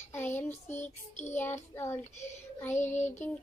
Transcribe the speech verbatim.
I am six years old. I read in